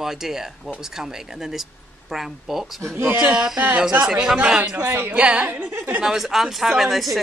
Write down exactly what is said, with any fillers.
idea what was coming, and then this brown box wouldn't yeah, box. I bet. There was that, a come round, yeah, and I was untowing this.